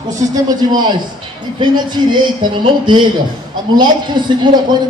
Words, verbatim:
no sistema de mais. E vem na direita, na mão dele, ó. O lado que ele segura agora.